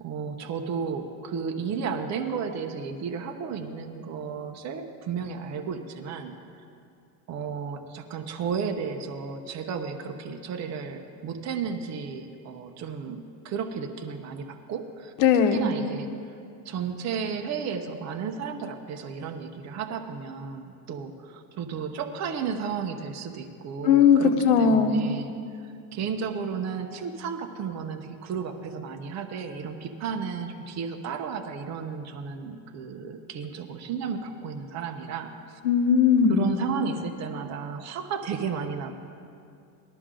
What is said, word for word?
어 저도 그 일이 안 된 거에 대해서 얘기를 하고 있는 것을 분명히 알고 있지만 어 약간 저에 대해서 제가 왜 그렇게 일 처리를 못했는지 어 좀 그렇게 느낌을 많이 받고, 특히나 네. 이제 전체 회의에서 많은 사람들 앞에서 이런 얘기를 하다 보면 또 저도 쪽팔리는 상황이 될 수도 있고, 음 그렇기 그쵸. 때문에 개인적으로는 칭찬 같은 거는 되게 그룹 앞에서 많이 하되, 이런 비판은 좀 뒤에서 따로 하자, 이런 저는 그 개인적으로 신념을 갖고 있는 사람이라 그런 음. 상황이 있을 때마다 화가 되게 많이 나고